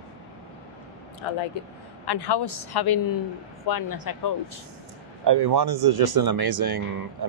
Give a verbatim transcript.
I like it. And how is having Juan as a coach? I mean, Juan is just an amazing,